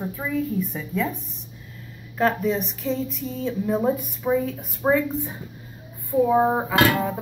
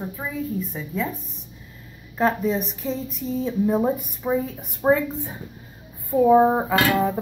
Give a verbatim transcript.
for three. He said yes. Got this K T Millet spray sprigs for uh, the